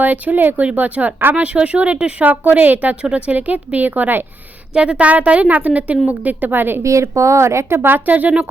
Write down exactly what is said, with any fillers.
হয়েছিল একুশ বছর। আমার শ্বশুর একটু শখ করে তার ছোট ছেলেকে বিয়ে করায় যাতে তাড়াতাড়ি নাতি নাতির মুখ দেখতে পারে। বিয়ের পর একটা বাচ্চার জন্য